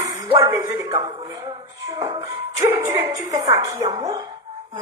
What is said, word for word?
vois les yeux des Camerounais. Tu, tu, tu fais ça à qui, à moi?